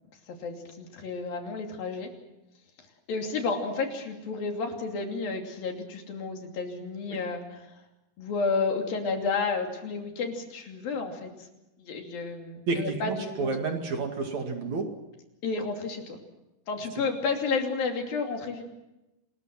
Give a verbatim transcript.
Ça faciliterait vraiment les trajets et aussi, ben, en fait, tu pourrais voir tes amis, heu, qui habitent justement aux États-Unis, Oui. heu, ou, heu, au Canada, heu, tous les week-ends si tu veux, en fait. Il y a il y a, mmh, il y aurait pas Techniquement, de tu pourrais même tu rentres le soir du boulot Et rentrer chez toi. Enfin, tu peux passer la journée avec eux, rentrer